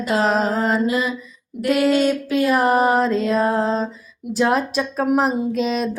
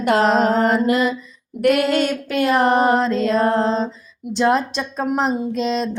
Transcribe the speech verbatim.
ਦਾਨ ਦੇ ਪਿਆਰਿਆ ਜਾ ਚੱਕ ਮੰਗੇ